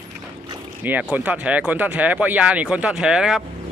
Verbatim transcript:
เนี่ยคนทอดแหคนทอดแหป้อยานี่คนทอดแหนะครับ